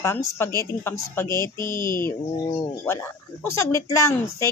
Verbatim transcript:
Pang spaghetti, pang spaghetti. Oh, wala. O, saglit lang.